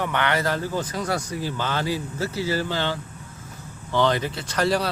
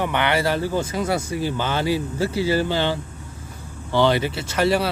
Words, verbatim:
많이 달리고 생산성이 많이 느껴지려면 어, 이렇게 촬영하는